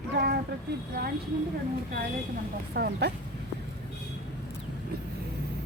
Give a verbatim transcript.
ప్రతి బ్రాంచ్ నుండి రెండు మూడు కాయలు అయితే మనకు వస్తూ ఉంటాయి.